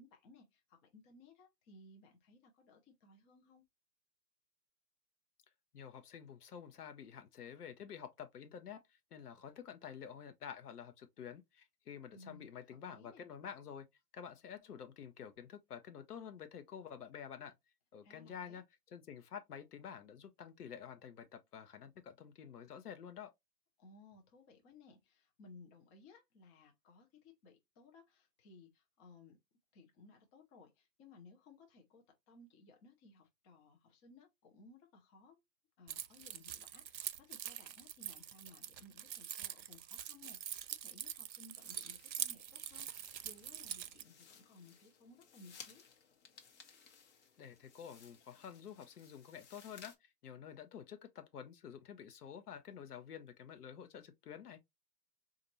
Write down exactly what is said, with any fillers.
bản nè, hoặc là internet á, thì bạn thấy là có đỡ thiệt thòi hơn hông? Nhiều học sinh vùng sâu vùng xa bị hạn chế về thiết bị học tập và internet nên là khó tiếp cận tài liệu hiện đại hoặc là học trực tuyến. Khi mà được trang Ừm, bị máy hợp tính bảng lý và nè, kết nối mạng rồi, các bạn sẽ chủ động tìm hiểu kiến thức và kết nối tốt hơn với thầy cô và bạn bè bạn ạ. Ở ra là Kenya nhá, vậy. chương trình phát máy tính bảng đã giúp tăng tỷ lệ hoàn thành bài tập và khả năng tiếp cận thông tin mới rõ rệt luôn đó. Ồ, thú vị quá nè. Mình đồng ý á là có cái thiết bị tốt á thì, ờm, thì cũng đã tốt rồi, nhưng mà nếu không có thầy cô tận tâm chỉ dẫn á thì học trò, học sinh á cũng rất là khó, ờ, khó dùng hiệu quả. Đó thì theo bạn á thì làm sao mà để những cái thầy cô ở vùng khó khăn nè, có thể giúp học sinh tận dụng được cái công nghệ tốt hơn, dù á là điều kiện thì vẫn còn thiếu thốn rất là nhiều thứ? Để thầy cô ở vùng khó khăn giúp học sinh dùng công nghệ tốt hơn á, nhiều nơi đã tổ chức các tập huấn sử dụng thiết bị số và kết nối giáo viên với cái mạng lưới hỗ trợ trực tuyến này.